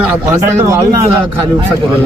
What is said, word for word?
खाली उपसा